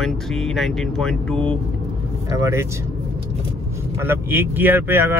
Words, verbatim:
Point three, nineteen point two average. मतलब एक gear पे अगर